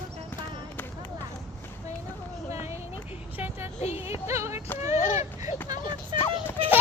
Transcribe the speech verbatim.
กันตาอยู่ข้างหลังไม่ต้องไงนี่ฉันจะตีตัวเธอ